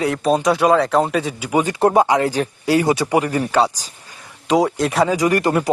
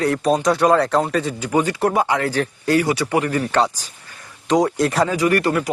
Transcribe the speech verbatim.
এই পঞ্চাশ ডলার অ্যাকাউন্টে যে ডিপোজিট করবা, আর এই যে এই হচ্ছে প্রতিদিন কাজ। তো এখানে যদি তুমি